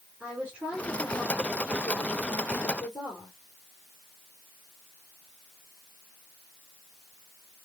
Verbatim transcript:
I was trying to pick up the bizarre.